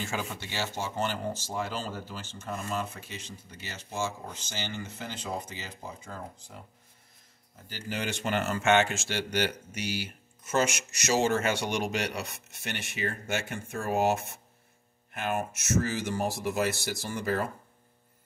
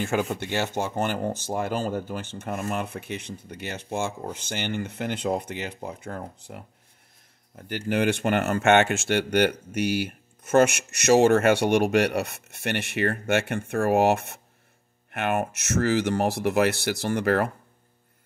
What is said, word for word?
You try to put the gas block on, it won't slide on without doing some kind of modification to the gas block or sanding the finish off the gas block journal. So I did notice when I unpackaged it that the crush shoulder has a little bit of finish here. That can throw off how true the muzzle device sits on the barrel.